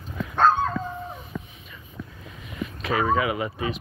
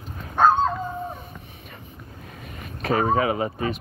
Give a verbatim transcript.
Okay, we gotta let these